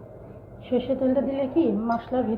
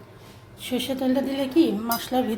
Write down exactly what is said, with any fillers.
সরষের তেলটা দিলে কি মশলার